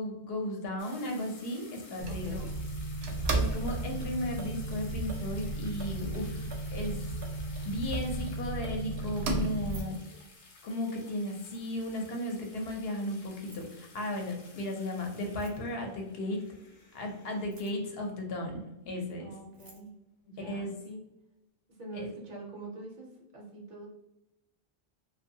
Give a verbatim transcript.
Goes Down, algo así, está terrible. Es como el primer disco de Pink Floyd y uf, es bien psicodélico, como, como que tiene así unas canciones que te malviajan un poquito. Ah, bueno, mira, se llama The Piper at the Gate, at, at the Gates of the Dawn. Ese es. Okay. Es. Sí. Se me ha escuchado, como tú dices, así todo